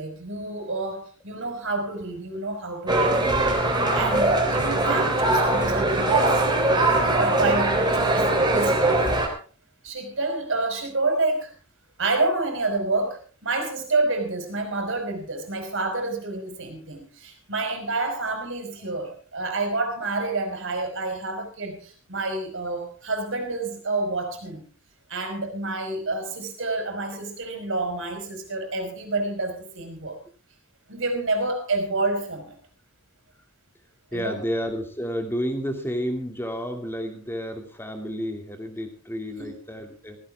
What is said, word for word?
you uh, you know how to read, you know how to write, and you have choose to listen to this uh, while choose this work. She tell uh, she told like, I don't know any other work. My sister did this, my mother did this, my father is doing the same thing. My entire family is here. Uh, I got married and I, I have a kid. My uh, husband is a watchman, and my uh, sister, uh, my sister-in-law, my sister, everybody does the same work. We have never evolved from it. You Yeah, they know, are uh, doing the same job like their family hereditary like that.